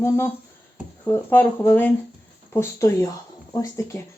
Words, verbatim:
Воно пару хвилин постояло. Ось таке.